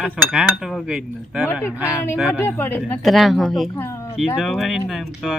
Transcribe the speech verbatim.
આસો ઘાટ વગર ને તરા હા તરા હો હે કીધો હોય ને એમ તો